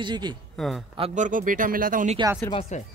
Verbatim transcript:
जी की अकबर को बेटा मिला था उन्हीं के आशीर्वाद से।